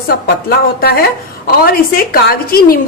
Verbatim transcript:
सा पतला होता है और इसे कागजी नींबू